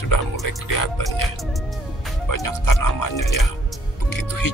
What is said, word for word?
sudah mulai kelihatannya banyak tanamannya ya, begitu hijau.